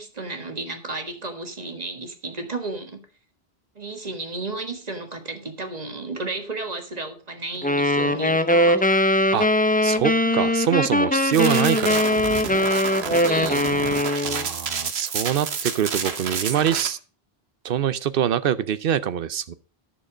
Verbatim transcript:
ストなので、なんかあれかもしれないですけど、多分、あれですよね、ミニマリストの方って多分、ドライフラワーすら置かないでしょうね。あ、そっか、そもそも必要がないから。そうなってくると僕、ミニマリストの人とは仲良くできないかもです。